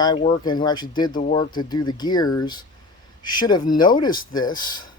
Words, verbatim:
guy working who actually did the work to do the gears should have noticed this